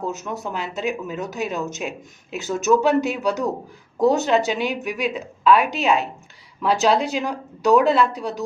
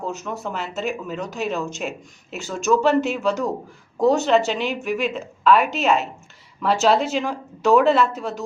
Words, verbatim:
કોર્સનો સમયાંતરે ઉમેરો થઈ રહ્યો છે. એકસો ચોપનથી વધુ કોર્સ રાજ્યની વિવિધ આઈટીઆઈમાં ચાલે, જેનો દોઢ લાખથી વધુ